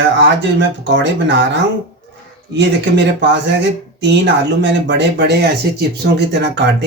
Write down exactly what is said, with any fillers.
आज जो मैं पकौड़े बना रहा हूँ, ये देखिए मेरे पास है कि तीन आलू मैंने बड़े बड़े ऐसे चिप्सों की तरह काटे।